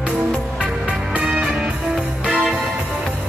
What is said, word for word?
(no speech)